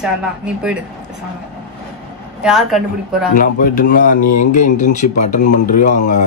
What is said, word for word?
நீ போயிடு யார் கண்டுபிடிக்க போறா? நான் போயிட்டுன்னா நீ எங்க இன்டர்ன்ஷிப் அட்டெண்ட் பண்றியோ அங்க